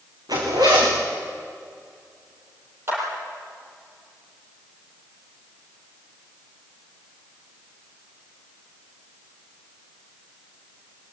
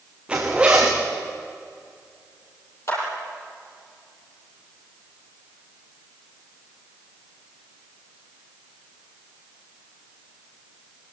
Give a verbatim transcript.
(no speech)